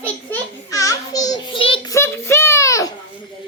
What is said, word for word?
Six, six, six, six, six.